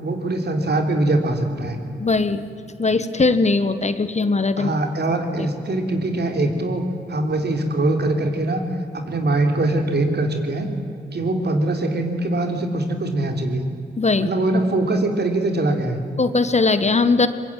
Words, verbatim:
वो पूरे संसार पे विजय पा सकता है। वही वही स्थिर नहीं होता है क्योंकि हमारा हाँ, और दिमाग। स्थिर क्योंकि क्या है, एक तो हम वैसे स्क्रॉल कर करके ना अपने माइंड को ऐसे ट्रेन कर चुके हैं कि वो पंद्रह सेकंड के बाद उसे कुछ ना कुछ नया चाहिए। वही मतलब वो ना फोकस एक तरीके से चला गया है। फोकस चला गया, हम दस